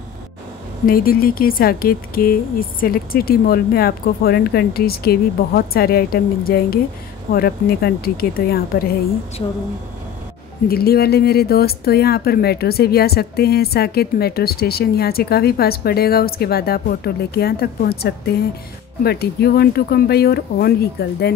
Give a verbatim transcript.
नई दिल्ली के साकेत के इस सेलेक्ट सिटी मॉल में आपको फॉरेन कंट्रीज़ के भी बहुत सारे आइटम मिल जाएंगे और अपने कंट्री के तो यहाँ पर है ही शोरूम। दिल्ली वाले मेरे दोस्त तो यहाँ पर मेट्रो से भी आ सकते हैं। साकेत मेट्रो स्टेशन यहाँ से काफ़ी पास पड़ेगा, उसके बाद आप ऑटो लेके यहाँ तक पहुँच सकते हैं। But if you want to come by your own vehicle then